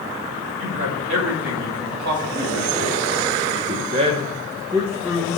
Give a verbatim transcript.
You've got everything you can possibly need. Bed, good food,